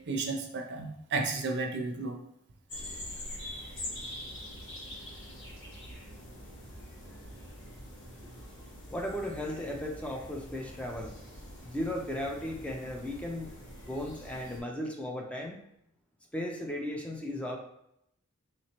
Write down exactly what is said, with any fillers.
patience pattern, accessibility will grow. What about the health effects of space travel? Zero gravity can uh, weaken bones and muscles over time. Space radiations is up.